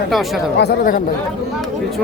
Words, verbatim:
এটা অসাধারণ। পাঁচ হাজার দেখান ভাই।